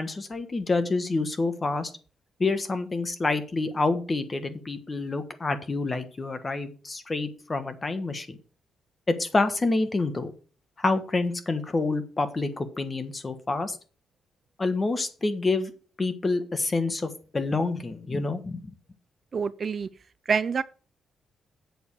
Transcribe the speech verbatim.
And society judges you so fast. Wear something slightly outdated and people look at you like you arrived straight from a time machine. It's fascinating though how trends control public opinion so fast. Almost they give people a sense of belonging, you know? Totally. Trends are